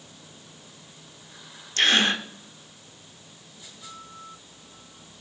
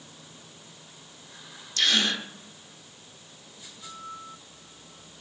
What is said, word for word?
(no speech)